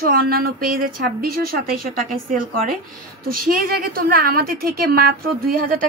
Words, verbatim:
অন্যান্য পেজে ছাব্বিশশো সাতাইশশো টাকায় সেল করে। তো সেই জায়গায় তোমরা আমাদের থেকে মাত্র দুই হাজার টাকা